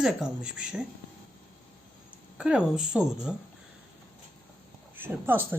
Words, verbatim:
Size kalmış bir şey. Kremamız soğudu. Şöyle pasta